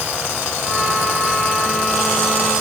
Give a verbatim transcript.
(no speech)